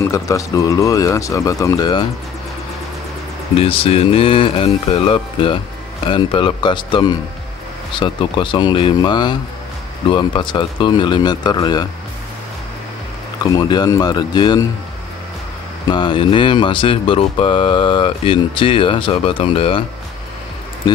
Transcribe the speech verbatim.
Kertas dulu ya, sahabat Omdea. Di sini envelope ya, envelope custom seratus lima dua empat satu milimeter ya. Kemudian margin. Nah, ini masih berupa inci ya, sahabat Omdea.